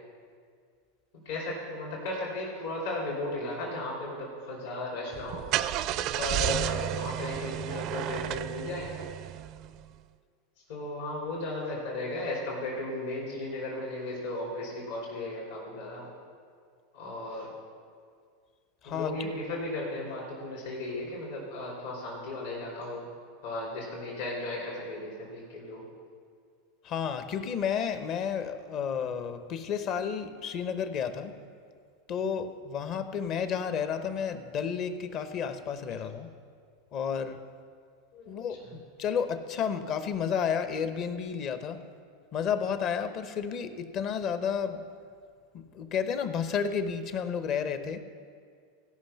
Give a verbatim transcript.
कह सकते मतलब कर सकते हैं थोड़ा-सा रिमोट इलाका जहाँ पे मतलब फ ज़्यादा रश ना हो, थोड़ा गर्म रहे, वहाँ पे मतलब लोग रेंट-वेंट मिल जाए। तो हाँ वो ज़्यादा बेहतर रहेगा as compare to main G T नगर में लेंगे तो ऑब्वियसली कॉस्टली रहेगा काफ़ी ज़्यादा। और हाँ लोग ये तो प्रीफर भी करते हैं, बात तो तुमने सही कही है कि मतलब अ, थोड़ा शांति वाला इलाका हो, थोड़ा जिसको नेचर एंजॉय कर सके जैसे वीकेंड हो। हाँ क्योंकि मैं मैं अ, पिछले साल श्रीनगर गया था। तो वहाँ पे मैं जहाँ रह रहा था मैं डल लेक के काफ़ी आसपास रह रहा था। और वो अच्छा। चलो अच्छा काफ़ी मज़ा आया, एयरबीएनबी लिया था, मज़ा बहुत आया। पर फिर भी इतना ज़्यादा कहते हैं ना भसड़ के बीच में हम लोग रह रहे थे।